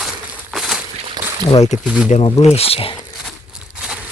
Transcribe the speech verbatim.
Давайте підійдемо ближче.